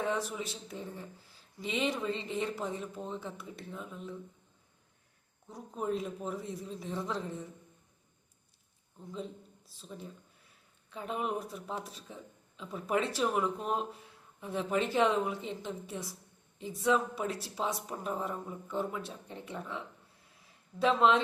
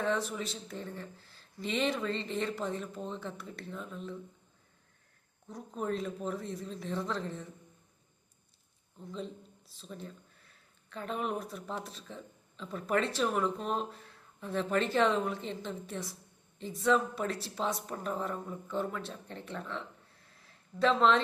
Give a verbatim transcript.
ஏதாவது சொல்யூஷன் தேடுங்க. நேர் வழி நேர் பாதையில் போக கற்றுக்கிட்டிங்கன்னா நல்லது. குறுக்கு வழியில் போகிறது எதுவுமே நிரந்தரம் கிடையாது. உங்கள் சுகன்யா. கடவுள் ஒருத்தர் பார்த்துட்ருக்கார். அப்புறம் படித்தவங்களுக்கும் அந்த படிக்காதவங்களுக்கும் என்ன வித்தியாசம்? எக்ஸாம் படித்து பாஸ் பண்ணுற வரவங்களுக்கு கவர்மெண்ட் ஜாப் கிடைக்கலன்னா இந்த மாதிரி